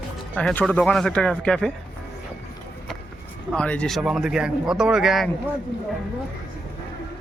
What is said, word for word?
এখানে ছোটো দোকান আছে একটা ক্যাফে। আর এই যে সব আমাদের গ্যাং, কত বড় গ্যাং।